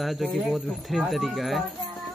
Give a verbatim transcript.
जो कि बहुत बेहतरीन तरीका है।